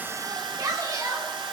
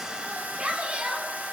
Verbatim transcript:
(no speech)